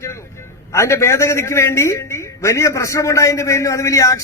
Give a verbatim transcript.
അതിന്റെ ഭേദഗതിക്ക് വേണ്ടി വലിയ പ്രശ്നമുണ്ടായതിന്റെ പേരിലും അത് വലിയ